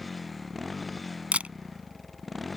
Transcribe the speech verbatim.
(no speech)